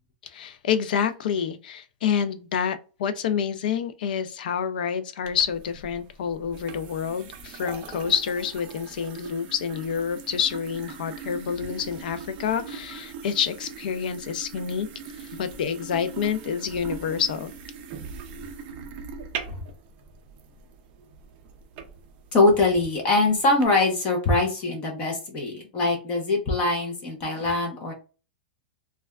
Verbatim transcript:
Exactly. And that what's amazing is how rides are so different all over the world, from coasters with insane loops in Europe to serene hot air balloons in Africa. Each experience is unique, but the excitement is universal. Totally. And some rides surprise you in the best way, like the zip lines in Thailand or